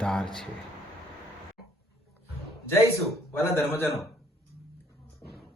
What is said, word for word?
તાર છે. જઈશું વાલા ધર્મજનો.